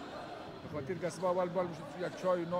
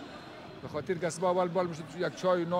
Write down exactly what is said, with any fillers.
به خاطر که اسباب اول بال میشد یک چای